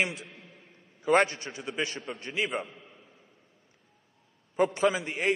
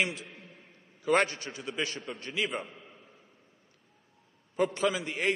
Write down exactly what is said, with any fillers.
named coadjutor to the Bishop of Geneva. Pope Clement the eighth